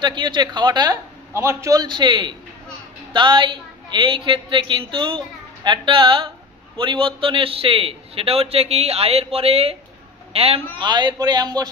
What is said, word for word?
কি হচ্ছে খাওয়াটা আমার চলছে তাই এই ক্ষেত্রে কিন্তু একটা পরিবর্তন এসছে সেটা হচ্ছে কি আয়ের পরে এম আয়ের পরে এম বসে